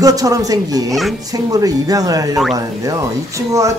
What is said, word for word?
이것처럼 생긴 생물을 입양을 하려고 하는데요. 이 친구가